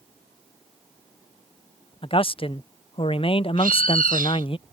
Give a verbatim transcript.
Augustine, who remained amongst them for nine years,